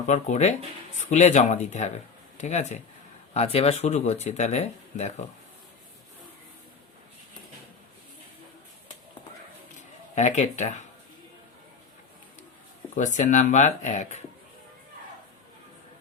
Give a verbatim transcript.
তারপর করে স্কুলে জমা দিতে হবে। ঠিক আছে, আচ্ছা এবার শুরু করছি। তাহলে দেখো, একেরটা কোশ্চেন নাম্বার এক,